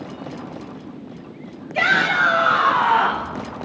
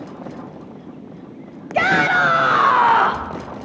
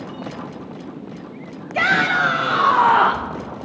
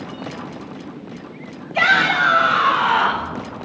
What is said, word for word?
Get off!